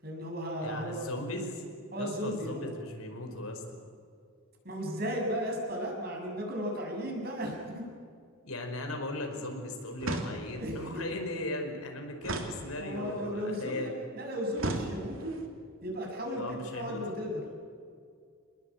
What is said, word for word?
فاهمني هو يعني الزومبيز يا اه اسطى، الزومبي. الزومبيز مش بيموتوا يا اسطى. ما هو ازاي بقى يا اسطى؟ لا يعني نكون واقعيين بقى. يعني انا بقول لك زومبيز تقول لي واقعيين؟ واقعيين ايه يا ابني؟ احنا بنتكلم في هو لو لو سيناريو الزومبي، خيالي. لا لو الزومبي مش هيموتوا يبقى تحاول اه مش تدفع قد ما هيموتوا. تقدر.